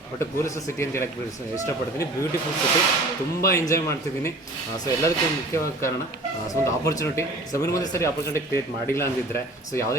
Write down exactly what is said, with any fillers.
But tourist city ಅಂತ ಹೇಳಕ್ಕೆ ಇಷ್ಟಪಡ್ತೀನಿ. ಬ್ಯೂಟಿಫುಲ್ ಸಿಟಿ, ತುಂಬ ಎಂಜಾಯ್ ಮಾಡ್ತಿದ್ದೀನಿ. ಸೊ ಎಲ್ಲದಕ್ಕೂ ಮುಖ್ಯವಾದ ಕಾರಣ ಸೊ ಒಂದು ಆಪರ್ಚುನಿಟಿ. ಸೊ ಇನ್ನು ಮುಂದೆ ಸರಿ ಆಪರ್ಚುನಿಟಿ ಕ್ರಿಯೇಟ್ ಮಾಡಿಲ್ಲ ಅಂದಿದ್ರೆ ಸೊ ಯಾವುದೇ